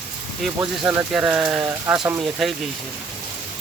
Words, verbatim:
એ position અત્યારે આ સમયે થઈ ગઈ છે